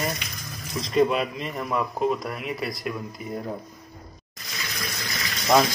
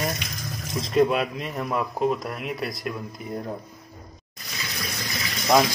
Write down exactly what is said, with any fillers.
उसके बाद में हम आपको बताएंगे कैसे बनती है रात। पाँच